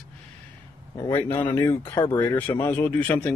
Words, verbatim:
We're waiting on a new carburetor, so might as well do something